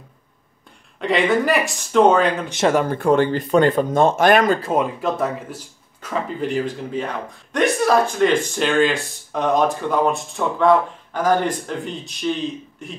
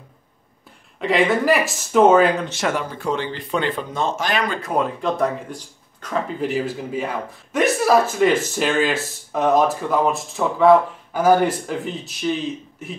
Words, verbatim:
Okay, the next story, I'm going to check that I'm recording. It'd be funny if I'm not. I am recording. God dang it, this crappy video is going to be out. This is actually a serious uh, article that I wanted to talk about, and that is Avicii. He